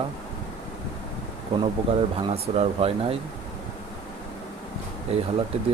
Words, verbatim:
কোনো প্রকারের ভাঙাচোরার ভয় নাই। এই হলারটি